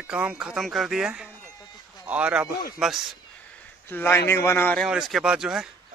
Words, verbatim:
काम ख़त्म कर दिया है और अब बस लाइनिंग बना रहे हैं और इसके बाद जो है